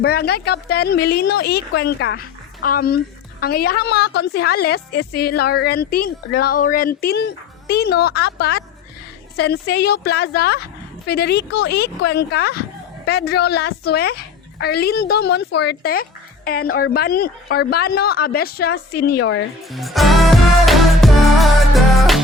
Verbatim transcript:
Barangay Captain Melino E. Cuenca. Um, ang iyahang mga konsehales is si Laurentin, Laurentin Tino Apat, Senseo Plaza, Federico E. Cuenca, Pedro Lasue, Arlindo Monforte, and Urban, Urbano Abesia Senior